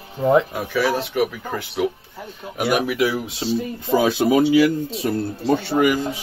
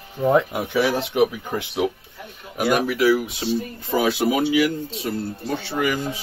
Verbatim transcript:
Right. Okay, that's got to be crisp up. And yeah. then we do some, fry some onion, some mushrooms,